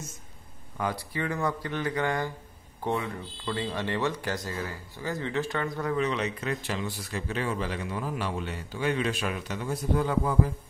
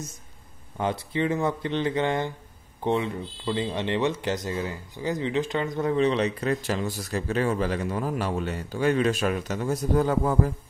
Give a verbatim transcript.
आज की वीडियो में आपके लिए लेकर आए हैं कॉल रिकॉर्डिंग अनेबल कैसे करें। तो गाइस वीडियो स्टार्ट से पहले वीडियो को लाइक करें, चैनल को सब्सक्राइब करें और बेल आइकन दबाना ना भूलें। तो गाइस वीडियो स्टार्ट करते हैं। तो गाइस सबसे पहले आपको वहाँ पे